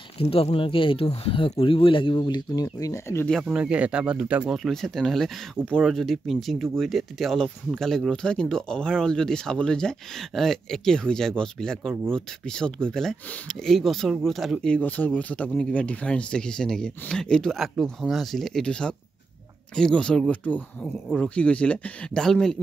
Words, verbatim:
কিন্তু আপোনালোকে এইটো কৰিবই লাগিব বুলি কোনো নাই যদি আপোনালোকে এটা বা দুটা গছ লৈছে তেনেহলে ওপৰৰ যদি পিঞ্চিংটো কৰি দিয়ে তেতিয়া অলপ সোনকালে গ্ৰোথ হয় কিন্তু ওভাৰঅল যদি চাবলৈ যায় একে হৈ যায় গছবিলাকৰ গ্ৰোথ পিছত গৈ পেলাই এই গছৰ গ্ৰোথ আৰু এই গছৰ গ্ৰোথত আপুনি কিবা ডিফাৰেন্স দেখিছে নেকি এইটো আকটো ভঙা আছিল এইটো চাওক এই গছৰ গ্ৰোথটো ৰখি গৈছিল ডাল মেলি